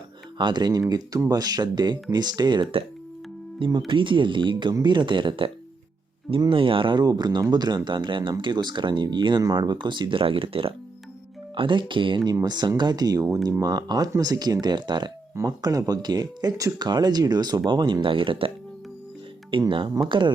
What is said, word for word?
ಆದರೆ ನಿಮಗೆ ತುಂಬ ಶ್ರದ್ಧೆ ನಿಷ್ಠೆ ಇರುತ್ತೆ. ನಿಮ್ಮ ಪ್ರೀತಿಯಲ್ಲಿ ಗಂಭೀರತೆ ಇರುತ್ತೆ. ನಿಮ್ಮನ್ನ ಯಾರು ಒಬ್ಬರು ನಂಬಿದ್ರು ಅಂತ ಅಂದರೆ ನಂಬಿಕೆಗೋಸ್ಕರ ನೀವು ಏನನ್ನು ಮಾಡಬೇಕು ಸಿದ್ಧರಾಗಿರ್ತೀರ. ಅದಕ್ಕೆ ನಿಮ್ಮ ಸಂಗಾತಿಯು ನಿಮ್ಮ ಆತ್ಮಸಖಿ ಅಂತ ಇರ್ತಾರೆ. ಮಕ್ಕಳ ಬಗ್ಗೆ ಹೆಚ್ಚು ಕಾಳಜಿ ಇಡುವ ಸ್ವಭಾವ ನಿಮ್ಮದಾಗಿರುತ್ತೆ. ಇನ್ನು ಮಕರ